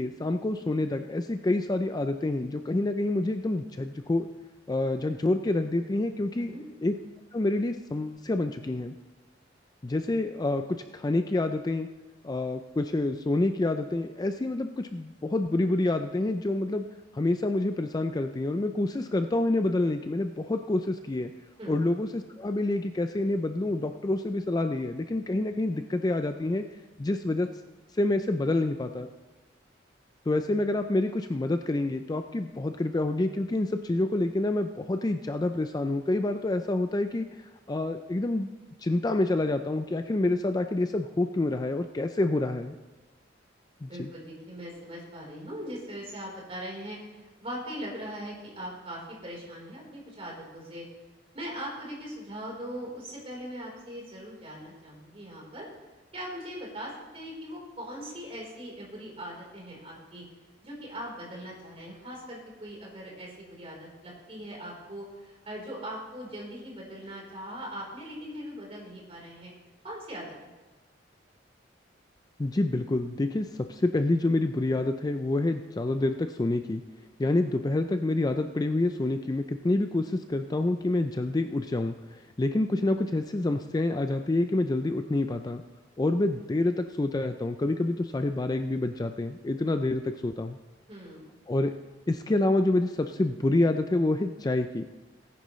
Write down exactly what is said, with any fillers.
शाम को सोने तक ऐसी कई सारी आदतें हैं जो कहीं न कहीं मुझे एकदम झकझको अ, झकझोर के रख देती हैं क्योंकि एक तो मेरे लिए समस्या बन चुकी हैं। जैसे अ, कुछ खाने की आदतें अ, कुछ सोने की आदतें ऐसी मतलब कुछ बहुत बुरी-बुरी आदतें हैं जो मतलब हमेशा मुझे परेशान करती हैं और मैं कोशिश करता हूँ इन्हें बदलने की, मैंने बहुत कोशिश की है और हुँ, लोगों से सलाह भी ली है कि कैसे इन्हें बदलूँ, डॉक्टरों से भी सलाह ली है, लेकिन कहीं न कहीं दिक्कतें आ जाती हैं जिस वजह से मैं इसे बदल नहीं पाता। तो ऐसे में अगर आप मेरी कुछ मदद करेंगे तो आपकी बहुत कृपया होगी क्योंकि इन सब चीज़ों को लेके ना मैं बहुत ही ज़्यादा परेशान हूँ। कई बार तो ऐसा होता है कि अ, एकदम चिंता में चला जाता हूँ कि आखिर मेरे साथ आखिर ये सब हो क्यों रहा है और कैसे हो रहा है? जी। बिल्कुल, देखिए मैं समझ पा रही हूँ, जिस तरह से आप बता रहे हैं, वाक़ई लग रहा है कि आप काफ़ी परेशान हैं अपनी कुछ आदतों से। मैं आपको देखिए सुझाव दूँ, उससे पहले मैं आपसे ये ज़रूर जानना चाहूँगी यहाँ पर, क्या आप मुझे ये बता सकते हैं कि वो कौन-सी ऐसी अ, बुरी आदतें हैं आपकी, जो कि आप बदलना चाह रहे हैं? ख़ास करके कोई अगर ऐसी बुरी आदत लगती है आपको अ, जो आपको जल्दी ही बदलना चाहा आपने, लेकिन फिर भी बदल नहीं पा रहे हैं, कौन-सी आदत है वो? जी, बिल्कुल। देखिए, सबसे पहली जो मेरी बुरी आदत है, वो है ज़्यादा देर तक सोने की। यानी दोपहर तक मेरी आदत पड़ी हुई है सोने की। मैं कितनी भी कोशिश करता हूँ कि मैं जल्दी उठ जाऊँ, लेकिन कुछ न कुछ ऐसी समस्याएँ आ जाती हैं कि मैं जल्दी उठ नहीं पाता और मैं देर तक सोता रहता हूँ। कभी-कभी तो साढ़े बारह एक भी बज जाते हैं, इतना देर तक सोता हूँ। हुँ, और इसके अलावा जो मेरी सबसे बुरी आदत है, वो है चाय की।